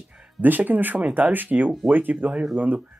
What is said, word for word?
Deixa aqui nos comentários que eu ou a equipe do Rajogando